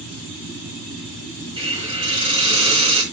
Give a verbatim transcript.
(no speech)